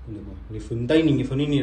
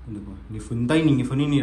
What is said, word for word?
இந்த நீ full time நீங்க சொன்னீங்க